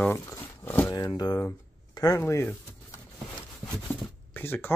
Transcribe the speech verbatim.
Uh, and uh, apparently a piece of car